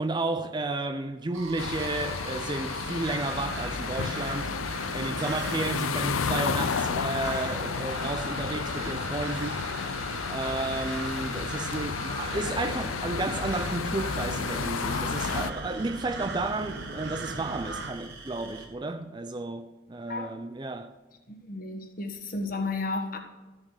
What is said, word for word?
Und auch ähm, Jugendliche äh, sind viel länger wach als in Deutschland. Und in Sommerferien sind dann um zwei Uhr nachts äh, draußen unterwegs mit ihren Freunden. Ähm, das ist, ein, ist einfach ein ganz anderer Kulturkreis in der Hinsicht. Das ist, äh, liegt vielleicht auch daran, äh, dass es warm ist, glaube ich, oder? Also, ähm, ja. Nee, hier ist es im Sommer ja auch